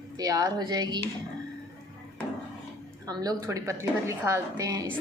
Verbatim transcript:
तैयार हो जाएगी। हम लोग थोड़ी पतली पतली खाते हैं इस